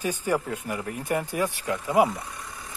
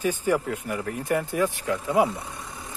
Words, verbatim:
Testi yapıyorsun arabayı. İnternete yaz çıkar, tamam mı?